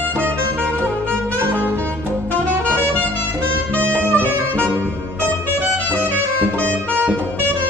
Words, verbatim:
(no speech)